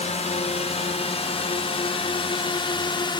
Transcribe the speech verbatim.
(no speech)